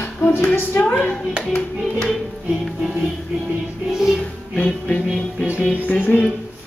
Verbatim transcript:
Going to the store?